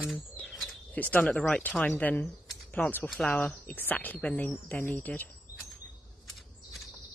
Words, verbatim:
Um, if it's done at the right time, then plants will flower exactly when they, they're needed.